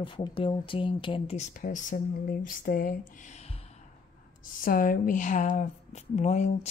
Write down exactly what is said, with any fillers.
beautiful building, and this person lives there. So we have loyalty.